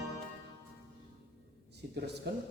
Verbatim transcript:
diteruskan.